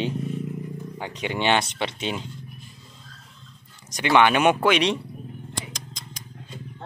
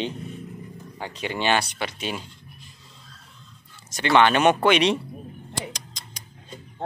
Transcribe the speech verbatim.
Akhirnya seperti ini. Sepi mana mau kok ini?